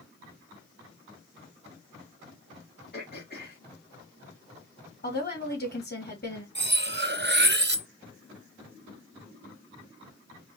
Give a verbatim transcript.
Although Emily Dickinson had been in...